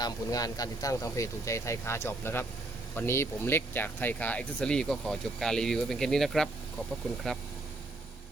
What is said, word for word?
ตามผลงานการติดตั้งทางเพจถูกใจไทยคาร์ช็อปนะครับวันนี้ผมเล็กจากไทยคาร์แอ็กเซสซอรี่ก็ขอจบการรีวิวไว้เป็นแค่นี้นะครับขอบพระคุณครับ